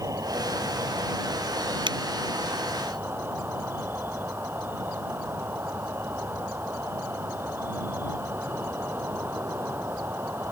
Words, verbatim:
(no speech)